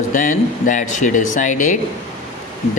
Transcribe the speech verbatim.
Then that she decided